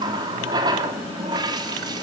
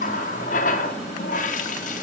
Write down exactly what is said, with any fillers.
(no speech)